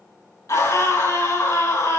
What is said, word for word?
Ah!